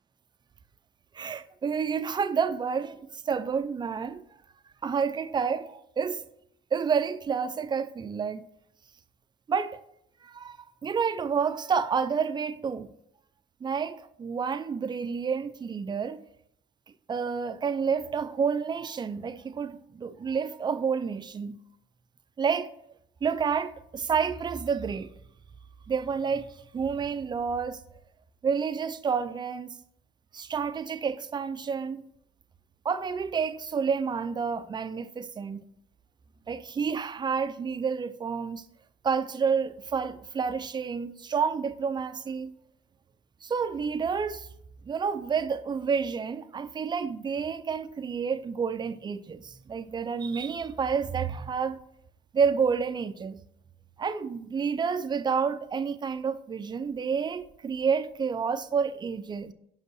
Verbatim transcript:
You know, the one stubborn man archetype is is very classic, I feel like. But you know, it works the other way too. Like one brilliant leader uh, can lift a whole nation. Like he could do- lift a whole nation. Like, look at Cyprus the Great. They were like humane laws, religious tolerance, strategic expansion, or maybe take Suleiman the Magnificent. Like, he had legal reforms, cultural fl- flourishing, strong diplomacy. So, leaders, you know, with vision, I feel like they can create golden ages. Like, there are many empires that have their golden ages. And leaders without any kind of vision, they create chaos for ages.